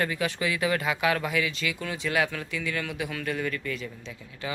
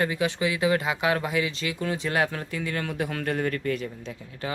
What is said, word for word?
বিকাশ করে দিতে হবে। ঢাকার বাইরে যে কোনো জেলায় আপনারা তিন দিনের মধ্যে হোম ডেলিভারি পেয়ে যাবেন। দেখেন এটা